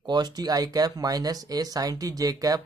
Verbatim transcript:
cos T I cap minus A sign T J cap